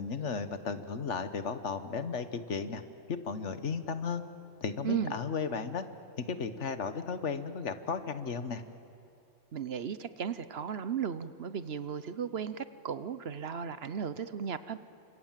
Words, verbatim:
Những người mà từng hưởng lợi từ bảo tồn đến đây kể chuyện nè, giúp mọi người yên tâm hơn. Thì không biết Ừm, ở quê bạn đó, thì cái việc thay đổi cái thói quen nó có gặp khó khăn gì không nè? mình nghĩ chắc chắn sẽ khó lắm luôn, bởi vì nhiều người thì cứ quen cách cũ rồi lo là ảnh hưởng tới thu nhập á.